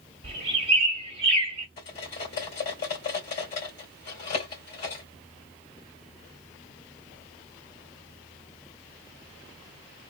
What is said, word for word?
(no speech)